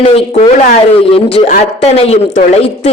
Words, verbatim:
கோளாறு என்று அத்தனையும் தொலைத்து